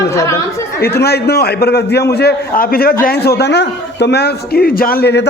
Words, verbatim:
इतना इतना हाइपर कर दिया मुझे। आपकी जगह जेंट्स होता ना तो मैं उसकी जान ले लेता।